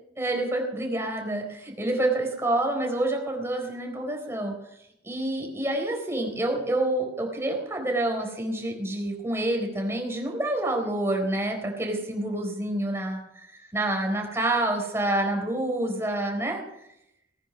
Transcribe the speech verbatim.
É, ele foi obrigada. Ele foi pra escola, mas hoje acordou, assim, na empolgação. E e aí, assim, eu eu eu criei um padrão, assim, de de com ele também, de não dar valor, né, para aquele simbolozinho na na na calça, na blusa, né.